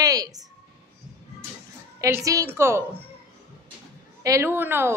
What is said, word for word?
el cinco, el uno.